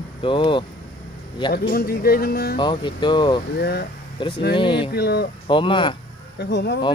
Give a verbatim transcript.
Tuh. Ya. satu koma tiga ini mah. Oh gitu. Iya. Terus nah, ini, ini Homa. Eh, Homa.